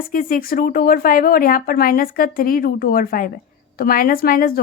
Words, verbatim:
की six root over five है और यहाँ पर माइनस का थ्री रूट ओवर फाइव है, तो माइनस माइनस